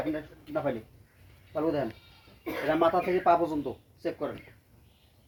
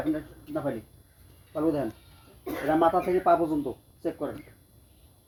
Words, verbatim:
না পাইলে ভালো দেখেন, এটা মাথা থেকে পা পর্যন্ত চেক করেন।